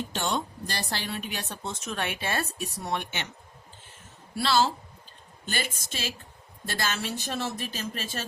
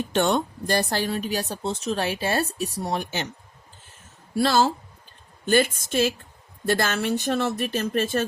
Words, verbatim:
the S I unit we are supposed to write as small m. Now let's take the dimension of the temperature